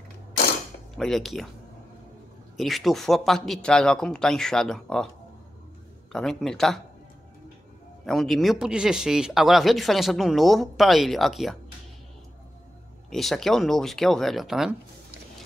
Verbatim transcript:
Olha aqui, ó. Ele estufou a parte de trás, ó, como tá inchado, ó. Tá vendo como ele tá? É um de mil por dezesseis. Agora vê a diferença do novo para ele, aqui, ó. Esse aqui é o novo, esse aqui é o velho, ó, tá vendo?